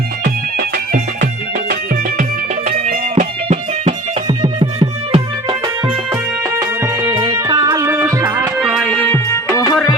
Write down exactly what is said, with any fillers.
(no speech)